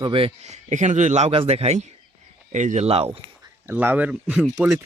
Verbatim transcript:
তবে এখানে যদি লাউ গাছ দেখাই, এই যে লাউ লাউয়ের পলিথিন